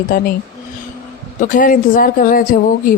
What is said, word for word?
पता नहीं। तो खैर इंतज़ार कर रहे थे वो कि